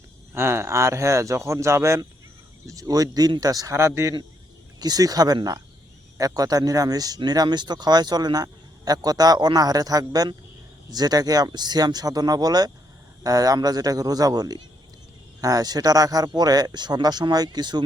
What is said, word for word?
হ্যাঁ, আর হ্যাঁ যখন যাবেন ওই দিনটা সারা দিন কিছুই খাবেন না, এক কথা নিরামিষ নিরামিষ তো খাওয়াই চলে না, এক কথা অনাহারে থাকবেন, যেটাকে সিয়াম সাধনা বলে, আমরা যেটাকে রোজা বলি। হ্যাঁ, সেটা রাখার পরে সন্ধ্যার সময় কিছু